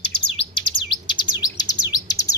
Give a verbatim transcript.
(no speech)